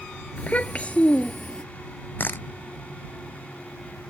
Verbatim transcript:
Puppy.